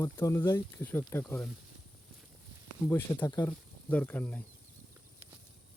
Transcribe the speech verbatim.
সামর্থ্য অনুযায়ী কিছু একটা করেন, বসে থাকার দরকার নাই।